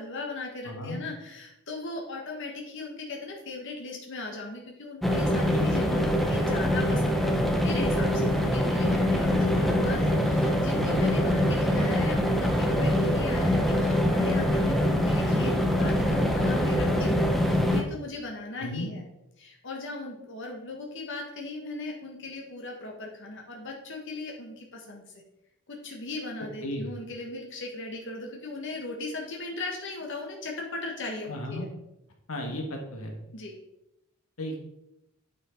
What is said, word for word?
हलवा बना के हाँ, रख दिया हाँ। ना, तो वो ऑटोमेटिक ही उनके कहते हैं ना फेवरेट लिस्ट में आ जाऊँगी, क्योंकि उनको ये सारी चीज़ें बहुत ही ज़्यादा पसंद है मेरे हिसाब से। उनके लिए कहते हैं ना हलवा है, जितनी मेरी दादी है उनका घर पे होती आई है, तो मेरा मन है उनके लिए खीर बनवा के रखूँ, बना के रखती हूँ। खीर तो मुझे बनाना हुँ, ही हुँ। है। और जहाँ उन और लोगों की बात कही मैंने, उनके लिए पूरा प्रॉपर खाना, और बच्चों के लिए उनकी पसंद से कुछ भी बना ओके। देती हूँ। उनके लिए मिल्क शेक रेडी कर दो, क्योंकि उन्हें रोटी सब्जी में इंटरेस्ट नहीं होता, उन्हें चटर-पटर चाहिए हाँ, होती हाँ। है। हाँ, ये बात तो है। जी। सही